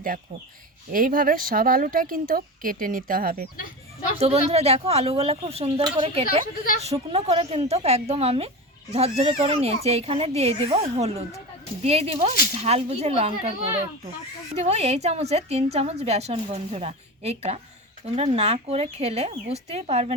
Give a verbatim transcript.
দেখো এইভাবে সব আলুটা কিন্তু কেটে নিতে হবে। তো বন্ধুরা দেখো আলুগুলো খুব সুন্দর করে কেটে শুকনো করে কিন্তু একদম আমি ঝরঝরে করে নিয়েছি। এইখানে দিয়ে দিব হলুদ, দিয়ে দিব ঝাল বুঝে লঙ্কা গুঁড়ো, একটু দিব এই চামচে তিন চামচ বেসন। বন্ধুরা এইটা তোমরা না করে খেলে বুঝতেই পারবে